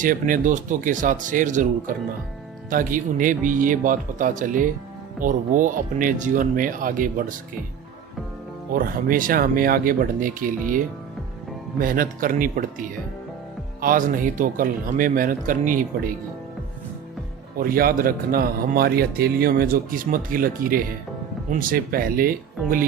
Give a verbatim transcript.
इसे अपने दोस्तों के साथ शेयर ज़रूर करना ताकि उन्हें भी ये बात पता चले और वो अपने जीवन में आगे बढ़ सके। और हमेशा हमें आगे बढ़ने के लिए मेहनत करनी पड़ती है। आज नहीं तो कल हमें मेहनत करनी ही पड़ेगी। और याद रखना, हमारी हथेलियों में जो किस्मत की लकीरें हैं उनसे पहले उंगली